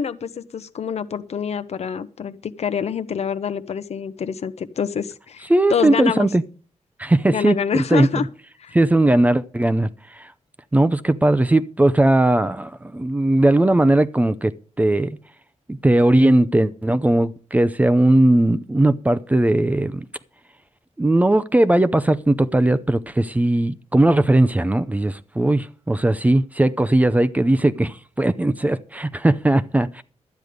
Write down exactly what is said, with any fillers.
Bueno, pues esto es como una oportunidad para practicar y a la gente la verdad le parece interesante. Entonces, Sí, está todos ganamos. interesante. Gana, Sí, gana. exacto. Sí, es un ganar, ganar. No, pues qué padre, sí, o sea, de alguna manera como que te, te oriente, ¿no? Como que sea un, una parte de, no que vaya a pasar en totalidad, pero que sí, como una referencia, ¿no? Dices, uy, o sea, sí, sí hay cosillas ahí que dice que pueden ser.